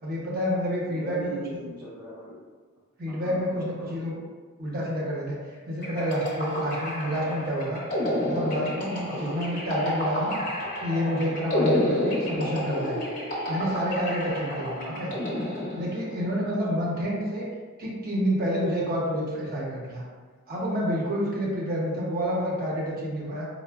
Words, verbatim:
अब ये पता है मतलब एक फीडबैक में कुछ फीडबैक में कुछ ना कुछ ये लोग उल्टा सीधा कर देते हैं। जैसे पता है लास्ट में लास्ट में लास्ट में क्या होगा, मतलब लास्ट में जितना मैंने टारगेट बनाया कि ये मुझे इतना सोल्यूशन कर दें, मैंने सारे टारगेट अचीव किए, लेकिन इन्होंने मतलब मंथ एंड से ठीक तीन दिन पहले मुझे एक और प्रोजेक्ट असाइन कर दिया। अब मैं बिल्कुल उसके लिए प्रिपेयर नहीं था, वो वाला मैं टारगेट अचीव नहीं पाया।